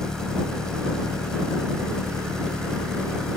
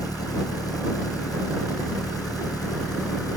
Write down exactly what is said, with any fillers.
(no speech)